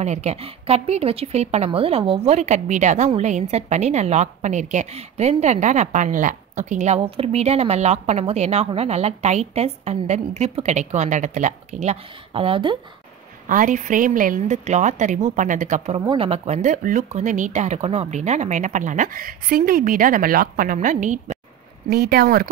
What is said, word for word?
பண்ணியிருக்கேன். Cut beat வச்சு fill பண்ணும்போது நான் ஒவ்வொரு கட் பீடாக தான் உள்ளே இன்சர்ட் பண்ணி நான் லாக் பண்ணியிருக்கேன். ரெண்டு ரெண்டாக நான் பண்ணல. ஓகேங்களா, ஒவ்வொரு பீடாக நம்ம லாக் பண்ணும்போது என்ன ஆகும்னா நல்லா டைட்னஸ் அண்ட் தென் க்ரிப்பு கிடைக்கும் அந்த இடத்துல. ஓகேங்களா, அதாவது ஆரி ஃப்ரேம்லேருந்து கிளாத்தை ரிமூவ் பண்ணதுக்கப்புறமும் நமக்கு வந்து லுக் வந்து நீட்டாக இருக்கணும் அப்படின்னா நம்ம என்ன பண்ணலான்னா சிங்கிள் பீடாக நம்ம லாக் பண்ணோம்னா நீட் நீட்டாகவும் இருக்கும்.